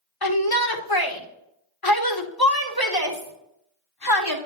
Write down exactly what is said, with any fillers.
I'm not afraid. I was born for this. I am